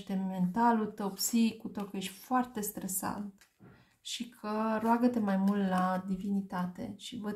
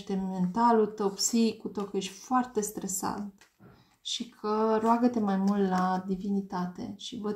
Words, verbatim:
mentalul tău, psihicul tău, că ești foarte stresant și că roagă-te mai mult la divinitate și bă